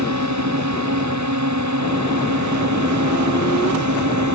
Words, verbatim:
(no speech)